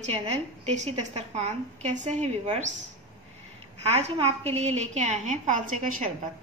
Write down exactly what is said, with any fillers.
Channel tasty दस्तरखान। कैसे हैं viewers, आज हम आपके लिए लेके आए हैं फालसे का शरबत।